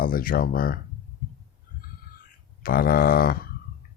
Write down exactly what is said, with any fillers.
other drummer. But uh